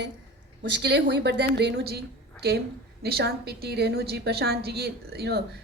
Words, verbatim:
मुश्किलें हुई, but then Renu ji came, Nishant PT, Renu जी, प्रशांत जी, ये यू नो